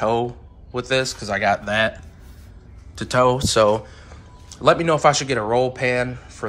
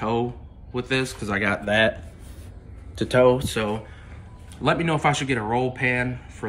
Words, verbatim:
tow with this because I got that to tow. So let me know if I should get a roll pan for